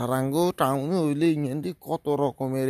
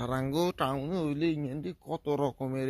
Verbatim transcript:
সারাঙ্গ টাউনে হইলে ইংরেজি কত রকমের